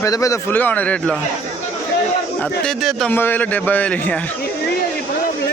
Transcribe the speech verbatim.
పెద్ద పెద్ద ఫుల్గా ఉన్నాయి రేట్లో. అత్తే తొంభై వేలు డెబ్బై వేలు.